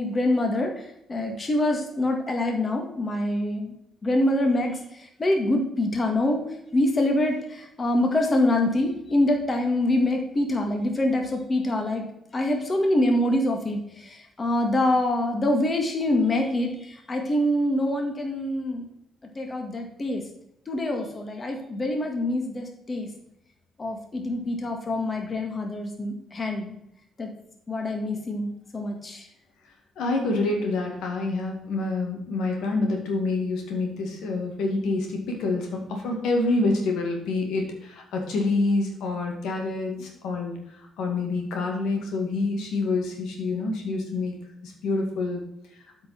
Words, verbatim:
grandmother. Uh, she was not alive now. My grandmother makes very good pitha. Now we celebrate uh, Makar Sankranti. In that time, we make pitha, like different types of pitha. Like I have so many memories of it. Uh, the the way she make it, I think no one can take out that taste. Today also, like I very much miss this taste of eating pita from my grandmother's hand. That's what I'm missing so much. I could relate to that. I have my, my grandmother too make used to make this uh, very tasty pickles from from every vegetable, be it uh, chilies or carrots or or maybe garlic. So he she was she you know she used to make this beautiful